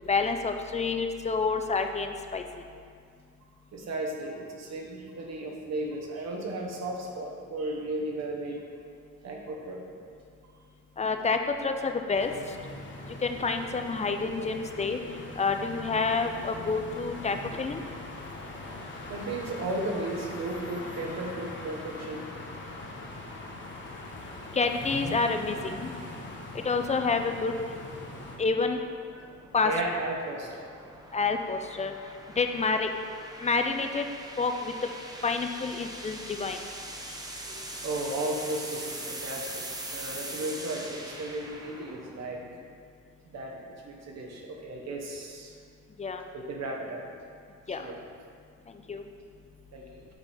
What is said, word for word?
Balance of sweet, sour, salty, and spicy. Precisely, it's a symphony of flavors. I also have a soft spot for really well made taco truck. Uh, taco trucks are the best. You can find some hidden gems there. Uh, do you have a go-to taco filling? I think it's always go to Kentucky Fried Chicken. Candies are amazing. It also have a good even past And I trust. al poster. That mari- marinated pork with the pineapple is just divine. Oh, all those is fantastic. Uh, that's a great choice. It's very easy. It's like that which makes a dish. Okay, I guess Yeah, we can wrap it up. yeah. So, Thank you. thank you.